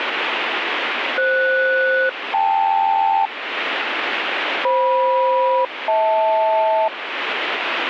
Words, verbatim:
(no speech)